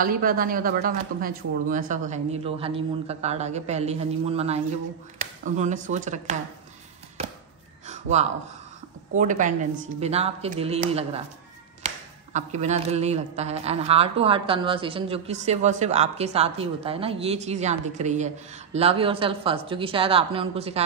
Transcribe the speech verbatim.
खाली पता नहीं होता बेटा मैं तुम्हें छोड़ दूँ, ऐसा है नहीं। लो हनीमून का कार्ड आ गया, पहले हनीमून मनाएंगे वो उन्होंने सोच रखा है। वाह, को डिपेंडेंसी, बिना आपके दिल ही नहीं लग रहा, आपके बिना दिल नहीं लगता है। And heart to heart conversation जो कि सिर्फ और सिर्फ आपके साथ ही होता है ना, ये चीज़ यहाँ दिख रही है। लव योर सेल्फ फर्स्ट, जो कि शायद आपने उनको सिखाया